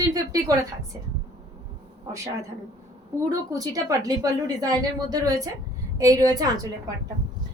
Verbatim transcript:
তিন ফিফটি করে থাকছে। অসাধারণ, পুরো কুচিটা পাটলি পাল্লু ডিজাইনের মধ্যে রয়েছে। এই রয়েছে আঁচলের পাটটা।